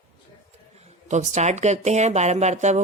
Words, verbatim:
तो अब स्टार्ट करते हैं। बारंबारता